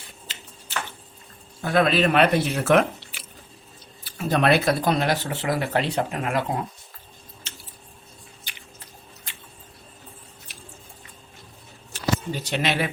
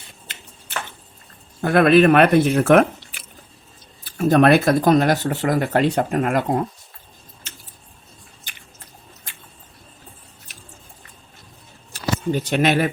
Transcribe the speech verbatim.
நல்லா வெளியில் மழை பெஞ்சிட்ருக்கு. இந்த மழைக்கு அதுக்கும் நல்லா சுட சுட இந்த களி சாப்பிட்டா நல்லாயிருக்கும். இங்கே சென்னையில்